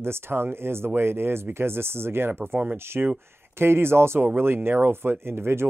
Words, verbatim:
this tongue is the way it is because this is, again, a performance shoe. Katie's also a really narrow foot individual.